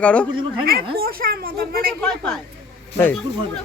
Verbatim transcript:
কারো পোষার মতন মানে ভয় পায়